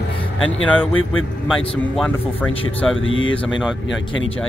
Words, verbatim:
And you know, we've, we've made some wonderful friendships over the years. I mean, I, you know, Kenny J